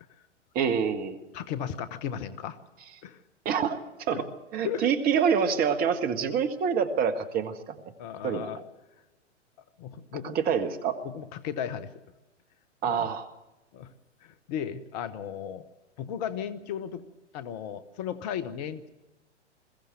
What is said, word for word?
ええ。かけますか、かけませんか？いや、その、ティーピー を用して分けますけど、自分一人だったらかけますかね。一人なら。ああ、か、かけたいですか？僕もかけたい派です。あで、あの、僕が年長のと、あの、その会の年